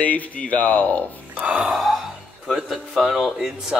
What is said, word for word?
Safety valve. Put the funnel inside.